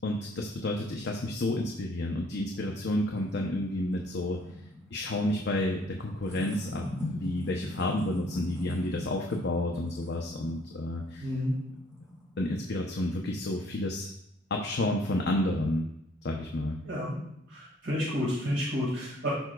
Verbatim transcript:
Und das bedeutet, ich lasse mich so inspirieren und die Inspiration kommt dann irgendwie mit so, ich schaue mich bei der Konkurrenz ab, wie, welche Farben benutzen die, wie haben die das aufgebaut und sowas und äh, mhm. dann Inspiration wirklich so vieles abschauen von anderen, sag ich mal. Ja, finde ich gut, finde ich gut. Äh,